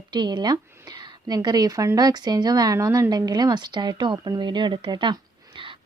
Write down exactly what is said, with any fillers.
Accept ചെയ്യില്ല. നിങ്ങൾക്ക് റീഫണ്ടോ എക്സ്ചേഞ്ചോ വേണമെന്നുണ്ടെങ്കിൽ മസ്റ്റായിട്ട് ഓപ്പൺ വീഡിയോ എടുക്കുക കേട്ടോ.